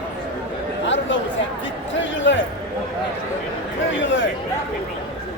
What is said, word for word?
I don't know what's happening. Clear your leg. Clear your leg.